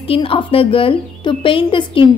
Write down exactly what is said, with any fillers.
skin of the girl to paint the skin